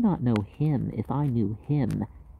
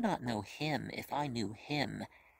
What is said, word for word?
not know him if I knew him,